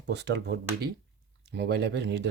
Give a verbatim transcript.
postal vote BD mobile অ্যাপের নির্দেশ